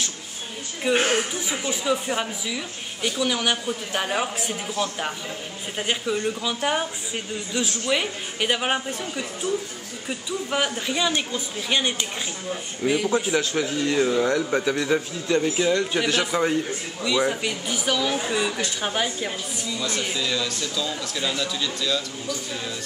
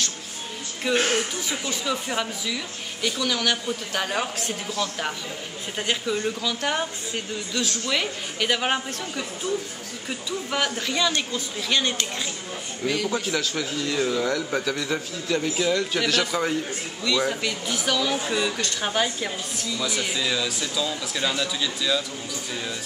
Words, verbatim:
que euh, tout se construit au fur et à mesure et qu'on est en impro total, alors que c'est du grand art. C'est-à-dire que le grand art, c'est de, de jouer et d'avoir l'impression que tout, que tout va, rien n'est construit, rien n'est écrit. Mais, mais pourquoi mais, tu l'as choisi, euh, elle? Bah, tu avais des affinités avec elle, tu as déjà ben, travaillé? Oui, ouais. Ça fait dix ans que, que je travaille, quarante-six. Moi, ça fait euh, sept ans, parce qu'elle a un atelier de théâtre, donc ça fait... Euh,